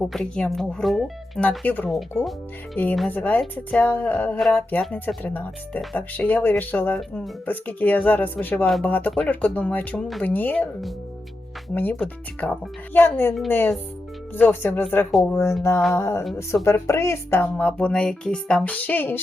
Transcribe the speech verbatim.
таку приємну гру на півроку, і називається ця гра «П'ятниця тринадцяте». Так що я вирішила, оскільки я зараз вишиваю багатокольорку, думаю, чому б ні, мені буде цікаво. Я не, не зовсім розраховую на суперприз там, або на якісь там ще інші